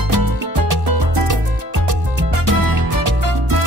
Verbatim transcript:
(no speech)